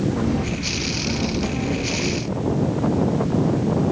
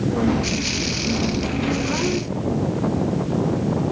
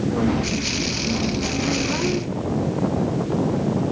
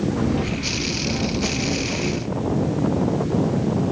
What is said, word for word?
(no speech)